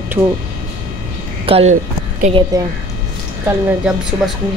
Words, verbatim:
तो कल क्या कहते हैं, कल मैं जब सुबह स्कूल